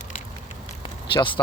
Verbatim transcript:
Ciasta.